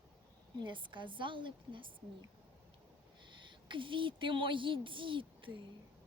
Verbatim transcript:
не сказали б на сміх: квіти мої, діти,